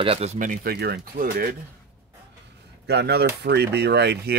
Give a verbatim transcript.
I got this minifigure included. Got another freebie right here.